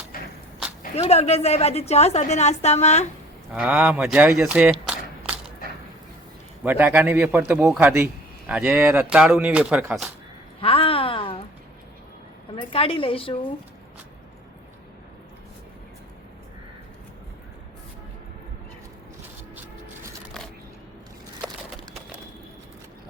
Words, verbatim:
કેવું ડોક્ટર સાહેબ આજે ચા સાથે નાસ્તામાં? હા મજા આવી જશે. બટાકાની વેફર તો બહુ ખાધી, આજે રતાળુની વેફર ખાસ. હા તમે કાઢી લઈશું.